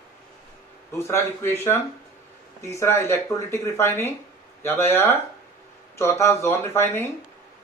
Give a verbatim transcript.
दूसरा लिक्वेशन, तीसरा electrolytic refining, याद आया, चौथा जोन रिफाइनिंग,